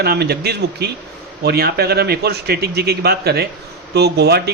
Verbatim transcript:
नाम है जगदीश मुखी। और यहाँ पे अगर हम एक और स्टैटिक जीके की बात करें तो गुवाहाटी